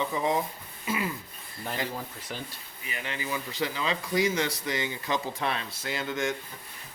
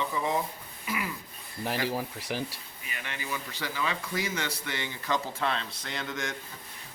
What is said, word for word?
alcohol. ninety-one percent. Yeah, ninety-one percent. Now I've cleaned this thing a couple times, sanded it,